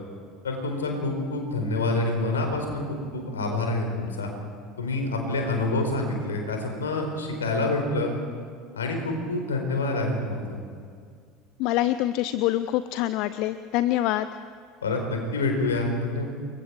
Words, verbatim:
तर तुमचा खूप-खूप धन्यवाद आणि मनापासून खूप-खूप आभार आहे तुमचा. तुम्ही आपले अनुभव सांगितले, त्याच्यातनं शिकायला भेटलं आणि खूप-खूप धन्यवाद आहे तुम्हाला. मलाही तुमच्याशी बोलून खूप छान वाटले. धन्यवाद. परत नक्की भेटूया.